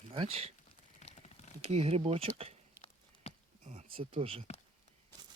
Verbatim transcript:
Бач, такий грибочок. О, це теж